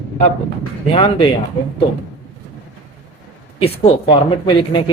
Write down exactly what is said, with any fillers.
अब ध्यान दें यहाँ पे, तो इसको फॉर्मेट में लिखने के